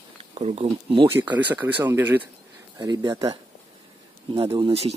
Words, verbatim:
Кругом мухи, крыса, крыса он бежит. Ребята, надо уносить.